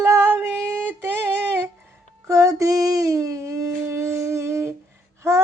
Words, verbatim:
लावी ते कधी